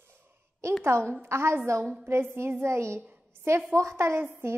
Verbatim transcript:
Então, a razão precisa ir ser fortalecida